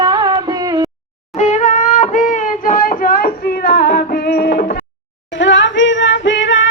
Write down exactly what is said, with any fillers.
Radhe Joy Joy Shri Radhe Radhe Radhe